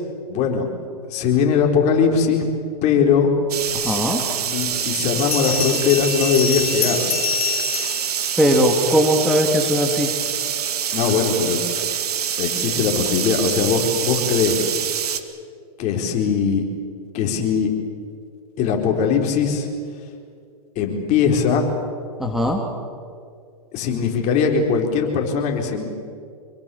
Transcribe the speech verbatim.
bueno, se viene el apocalipsis, pero Ajá. si cerramos las fronteras no debería llegar. Pero, ¿cómo sabes que eso es así? No, bueno, pero existe la posibilidad. O sea, vos, vos crees que si, que si el apocalipsis empieza, Ajá. significaría que cualquier persona que se